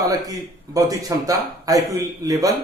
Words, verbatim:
की बौद्धिक क्षमता, आईक्यू लेवल